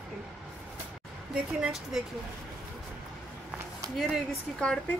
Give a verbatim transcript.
देखिए नेक्स्ट देखिए, ये रहेगी इसकी कार्ड पे